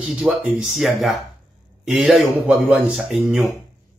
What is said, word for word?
kiyitibwa ebisiyaga era y'omu ku babirwanyisa ennyo.